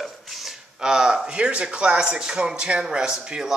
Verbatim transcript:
Uh, here's a classic Cone ten recipe. A lot